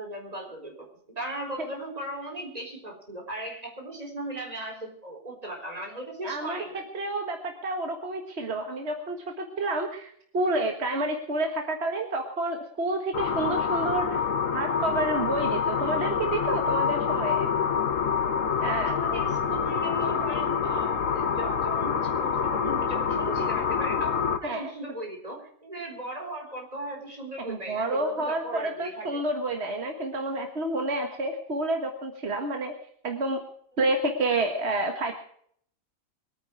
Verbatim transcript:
যে আমি গল্প বের করতেছি। কারণ আমার গল্প যখন করার অনেক বেশি শখ ছিল, আর এক- একটা বই শেষ না হলে আমি আর সে উ- উঠতে পারতাম না, মানে ওইটা শেষ আমার করাই না। ক্ষেত্রেও ব্যাপারটা ওরকমই ছিল। আমি যখন ছোট ছিলাম, স্কুলে প্রাইমারি স্কুলে থাকাকালীন, তখন স্কুল থেকে সুন্দর সুন্দর হার্ড কভারের বই দিত। তোমাদের কি দিত তোমাদের সময়ে? আহ, আমাদের স্কুল থেকে তো ধরো আহ, য- যখন ছোট ছোট যখন ছোট ছিলাম একেবারে, তখন আমাদের হ্যাঁ, সুন্দর সুন্দর বই দিত। কিন্তু এর বড় হওয়ার পর তো আর এত সুন্দর হ্যাঁ, বই পাই না, বড় যেগুলো ধরো হওয়ার পরে পড়ার তো বই থাকে। সুন্দর বই দেয় না, কিন্তু আমার এখনো মনে আছে স্কুলে যখন ছিলাম, মানে একদম প্লে থেকে ফাইভ